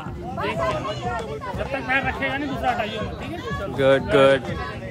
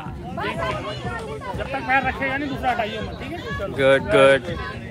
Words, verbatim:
जब तक पैर रखेगा नहीं दूसरा हटाइए मत, ठीक है? Good good.